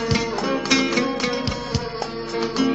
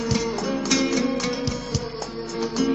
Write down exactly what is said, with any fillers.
(no speech)